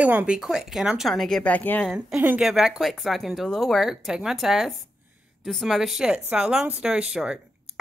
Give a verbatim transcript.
it won't be quick. And I'm trying to get back in and get back quick so I can do a little work, take my test, do some other shit. So long story short,